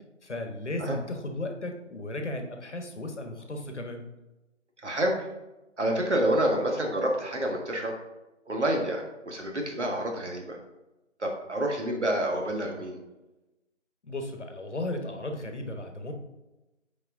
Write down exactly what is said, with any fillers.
فلازم تمام، تاخد وقتك وراجع الأبحاث واسأل مختص كمان. هاحاول. على فكرة لو أنا مثلًا جرّبت حاجة منتشرة أونلاين يعني وسببت لي بقى أعراض غريبة، طب أروح لمين بقى أو أبلّغ مين؟ بُص بقى، لو ظهرت أعراض غريبة بعد مدة